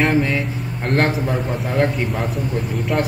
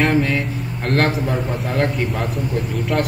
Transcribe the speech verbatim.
में अल्लाह तबारक व तआला की बातों को झूठा